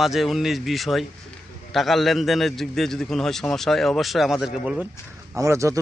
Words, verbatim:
মাঝে উনিশ বিশ হয়, টাকার লেনদেনের যুগ দিয়ে যদি কোনো হয় সমস্যা হয় অবশ্যই আমাদেরকে বলবেন। আমরা যত